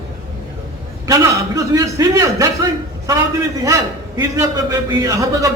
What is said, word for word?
Because we are serious. That's why Salahuddin is here. He is a